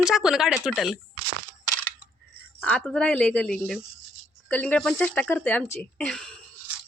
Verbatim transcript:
टाकून गाड्या तुटल. आताच राहिलंय कलिंगड. कलिंगड पण चेष्टा करते आमची.